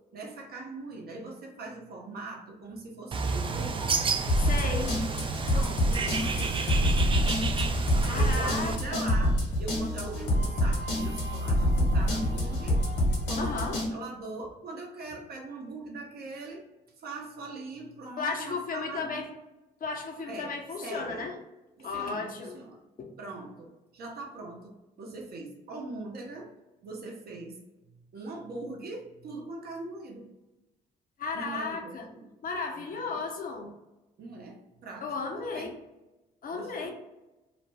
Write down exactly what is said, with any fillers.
Nessa carne moída, aí você faz o formato como se fosse... Sei. Caralho, sei lá. Eu vou jogar o dedo no saquinho, botar no hambúrguer. Congelador. Quando eu quero, pego um hambúrguer daquele, faço ali, pronto. Plástico filme também, plástico filme é, também funciona, sério, né? Ótimo. Pronto. Já tá pronto. Você fez almôndega, você fez um hambúrguer, tudo com a carne moída. Caraca, maravilhoso. Não é? Prático. Eu amei. Amei.